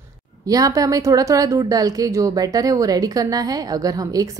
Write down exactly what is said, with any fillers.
यहाँ पे हमें थोड़ा थोड़ा दूध डाल के जो बैटर है वो रेडी करना है। अगर हम एक